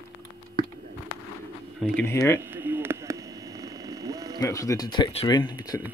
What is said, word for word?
And you can hear it. That's with the detector in. You take the